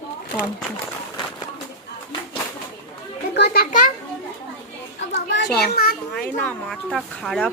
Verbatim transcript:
পঞ্চাশ মাঠটা খারাপ।